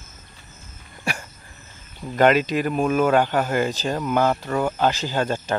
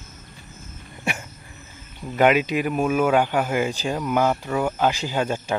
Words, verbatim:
গাড়িটির মূল্য রাখা হয়েছে মাত্র আশি হাজার টাকা।